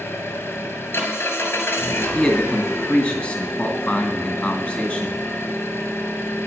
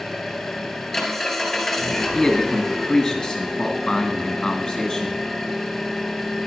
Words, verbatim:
He had become capricious and fault-finding in conversation.